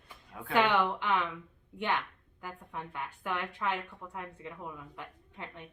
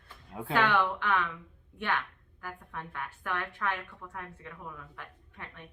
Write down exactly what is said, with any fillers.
Okay. So, um, yeah, that's a fun fact. So I've tried a couple times to get a hold of him, but apparently